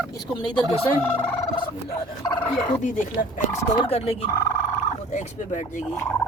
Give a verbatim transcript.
इसको हमने इधर देखा है, ये खुद ही देख ला एग्स कवर कर लेगी और एग्स पे बैठ जाएगी।